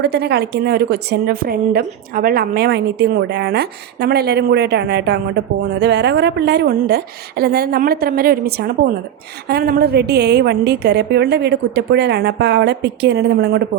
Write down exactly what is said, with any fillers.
ഇവിടെ തന്നെ കളിക്കുന്ന ഒരു കൊച്ചിൻ്റെ ഫ്രണ്ടും അവളുടെ അമ്മയും അനിയത്തിയും കൂടെയാണ്. നമ്മളെല്ലാവരും കൂടെയായിട്ടാണ് കേട്ടോ അങ്ങോട്ട് പോകുന്നത്. വേറെ കുറേ പിള്ളേരും ഉണ്ട്, അല്ല എന്നാലും നമ്മൾ ഇത്രയും പേരെ ഒരുമിച്ചാണ് പോകുന്നത്. അങ്ങനെ നമ്മൾ റെഡിയായി വണ്ടി കയറി. അപ്പോൾ ഇവളുടെ വീട് കുറ്റപ്പുഴയിലാണ്. അപ്പോൾ അവളെ പിക്ക് ചെയ്യാനായിട്ട് നമ്മളങ്ങോട്ട് പോകും.